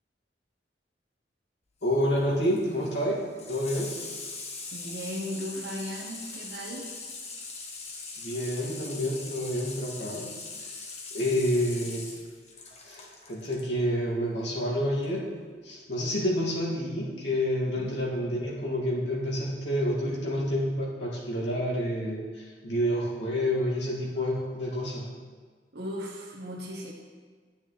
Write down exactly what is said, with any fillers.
Hola Nati, ¿cómo estás? ¿Todo bien? Bien, ¿y tú, Fabián? ¿Qué tal? Bien, también, todo bien por acá. Eh, Cacha que me pasó algo ayer. No sé si te pasó a ti que durante la pandemia como que em- empezaste o tuviste más tiempo para explorar eh, videojuegos y ese tipo de, de cosas. Uf, muchísimo.